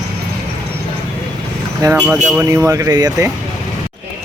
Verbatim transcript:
দেন আমরা যাব new market এরিয়াতে।